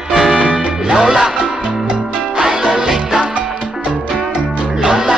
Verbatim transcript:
Lola, ay Lolita, Lola,